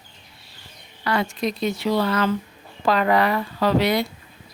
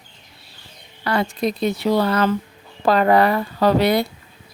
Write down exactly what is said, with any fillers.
আজকে কিছু আম পাড়া হবে।